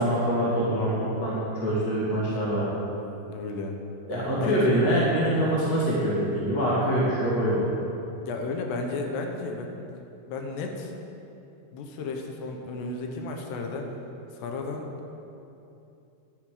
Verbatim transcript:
sınavlarda zorunluluktan çözdüğü maçlar var. Öyle. Ya atıyor Bence birine, birinin kafasına sekiyor dediğin gibi arkaya düşüyor, gol oluyor. ya öyle bence bence bak ben net bu süreçte son önümüzdeki maçlarda Sara'dan